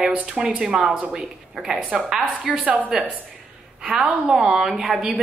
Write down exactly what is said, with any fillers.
It was twenty-two miles a week. Okay, so ask yourself this. How long have you been